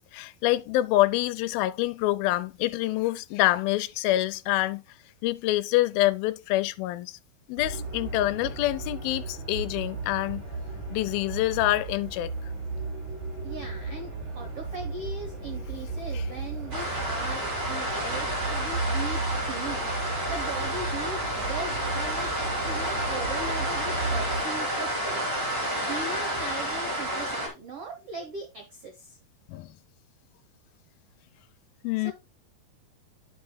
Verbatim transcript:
Like the body's recycling program, it removes damaged cells and replaces them with fresh ones. This internal cleansing keeps aging and diseases are in check. Yeah, and autophagy is increases when we fast and rest, we eat clean. The body heals best when it is not overloaded with toxins or stress. Healing thrives in simplicity, not like the excess. Hmm. So